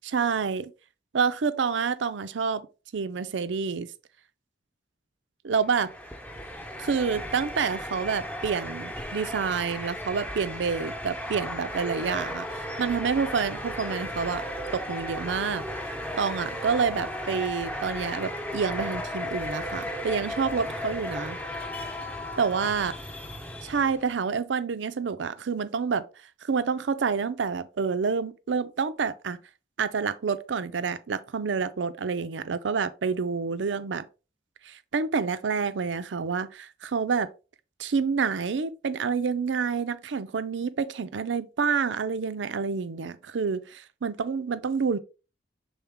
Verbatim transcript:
ใช่ แล้วคือตองอะตองอะชอบทีม Mercedes แล้วแบบคือตั้งแต่เขาแบบเปลี่ยนดีไซน์แล้วเขาแบบเปลี่ยนเบรกแบบเปลี่ยนแบบหลายๆอย่างอะมันทำให้ performance performance เขาแบบตกลงเยอะมากตองอะก็เลยแบบไปตอนเนี้ยแบบเอียงไปทางทีมอื่นแล้วค่ะแต่ยังชอบรถเขาอยู่นะแต่ว่าใช่แต่ถามว่า เอฟ วัน ดูเงี้ยสนุกอะคือมันต้องแบบคือมันต้องเข้าใจตั้งแต่แบบเออเริ่มเริ่มตั้งแต่อะอาจจะรักรถก่อนก็ได้รักความเร็วรักรถอะไรอย่างเงี้ยแล้วก็แบบไปดูเรื่องแบบ ตั้งแต่แรกๆเลยอะค่ะว่าเขาแบบทีมไหนเป็นอะไรยังไงนักแข่งคนนี้ไปแข่งอะไรบ้างอะไรยังไงอะไรอย่างเงี้ยคือมันต้องมันต้องดู